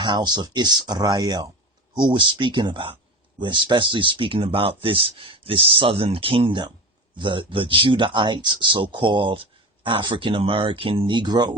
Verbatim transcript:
house of Israel. Who we're speaking about? We're especially speaking about this, this southern kingdom, the, the Judahites, so-called African-American Negroes.